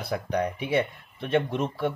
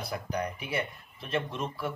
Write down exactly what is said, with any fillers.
सकता है, ठीक है। तो जब ग्रुप का